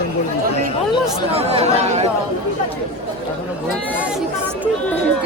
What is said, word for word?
Allah aşkına.